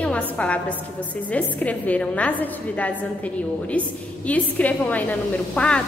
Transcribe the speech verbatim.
as palavras que vocês escreveram nas atividades anteriores e escrevam aí na número quatro